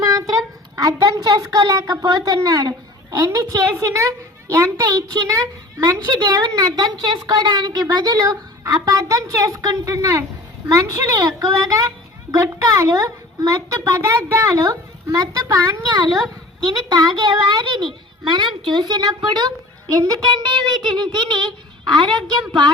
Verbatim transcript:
మాత్రం అర్థం చేసుకోలేకపోతున్నాడు. ఎన్ని చేసినా ఎంత ఇచ్చినా మనిషి దేవుణ్ణి అర్థం చేసుకోవడానికి బదులు అపార్థం చేసుకుంటున్నాడు. మనుషులు ఎక్కువగా గుట్కాలు, మత్తు పదార్థాలు, మత్తు పానీయాలు తిని తాగేవారిని మనం చూసినప్పుడు ఎందుకంటే వీటిని తిని ఆరోగ్యం పా